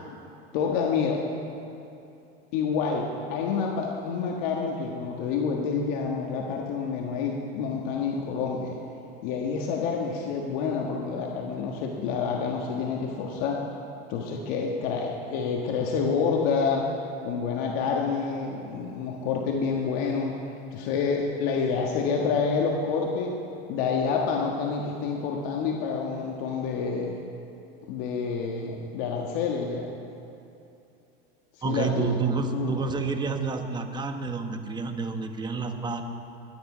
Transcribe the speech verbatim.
toca miedo. Igual, hay una, una carne que, como te digo, es del llano, es la parte donde no hay montaña en Colombia. Y ahí esa carne sí es buena porque la carne no se, la vaca no se tiene que forzar. Entonces que cre, eh, crece gorda, con buena carne, unos cortes bien buenos. Entonces la idea sería traer los cortes de allá para no tener que estar importando y pagar un montón de, de, de aranceles. Ok, tú, tú, tú conseguirías la, la carne donde crían, de donde crían las vacas.